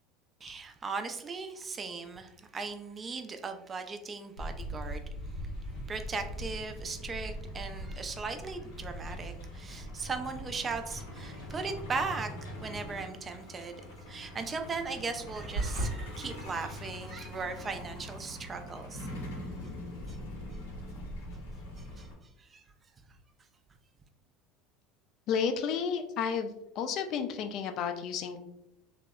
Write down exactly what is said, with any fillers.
Honestly, same. I need a budgeting bodyguard. Protective, strict, and slightly dramatic. Someone who shouts, "Put it back!" whenever I'm tempted. Until then, I guess we'll just keep laughing through our financial struggles. Lately, I've also been thinking about using